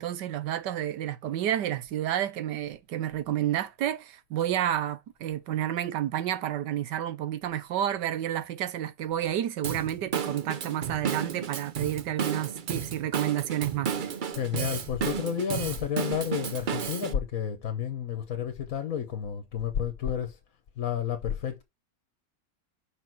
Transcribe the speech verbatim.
entonces los datos de, de las comidas, de las ciudades que me, que me recomendaste. Voy a eh, ponerme en campaña para organizarlo un poquito mejor, ver bien las fechas en las que voy a ir. Seguramente te contacto más adelante para pedirte algunos tips y recomendaciones más. Genial, pues otro día me gustaría hablar de, de Argentina porque también me gustaría visitarlo y como tú, me, puedes- tú eres la, la perfecta